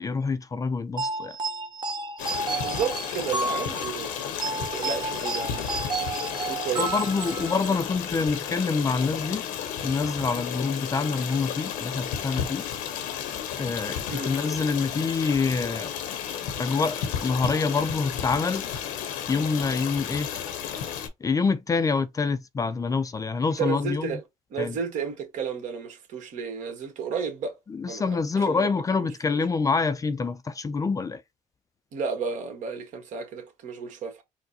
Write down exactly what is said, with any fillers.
يروحوا يتفرجوا ويتبسطوا يعني. بالظبط كده اللي عندي وبرضه وبرضه انا كنت متكلم مع الناس دي، منزل على الجروب بتاعنا اللي هم فيه اللي احنا اتفقنا فيه، آه، كنت منزل ان في اجواء نهاريه برضه هتتعمل يوم يوم ايه اليوم التاني او التالت بعد ما نوصل، يعني انت نوصل نقضي يوم نزلت تاني. نزلت امتى الكلام ده؟ انا ما شفتوش ليه؟ نزلته قريب بقى لسه انا منزله عشان قريب وكانوا بيتكلموا معايا فيه. انت ما فتحتش الجروب ولا ايه؟ لا بقى, بقى لي كام ساعة كده كنت مشغول شوية في